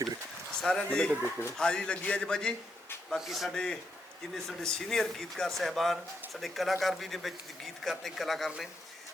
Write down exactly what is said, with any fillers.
ਸਾਰਿਆਂ ਦੀ ਹਾਜ਼ਰੀ ਲੱਗੀ ਅੱਜ ਬਾਜੀ। ਬਾਕੀ ਸਾਡੇ ਜਿੰਨੇ ਸਾਡੇ ਸੀਨੀਅਰ ਗੀਤਕਾਰ ਸਾਹਿਬਾਨ, ਸਾਡੇ ਕਲਾਕਾਰ ਵੀ ਦੇ ਵਿੱਚ ਗੀਤਕਾਰ ਤੇ ਕਲਾਕਾਰ ਨੇ,